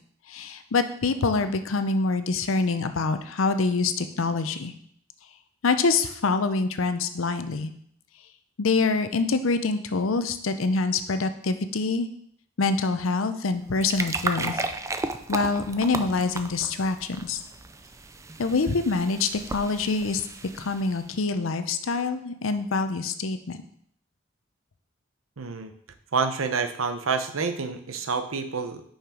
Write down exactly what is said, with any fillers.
But people are becoming more discerning about how they use technology, not just following trends blindly. They are integrating tools that enhance productivity, mental health, and personal growth while minimalizing distractions. The way we manage technology is becoming a key lifestyle and value statement. Hmm. One trend I found fascinating is how people